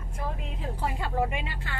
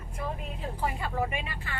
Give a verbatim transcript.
โชคดีถึงคนขับรถด้วยนะคะ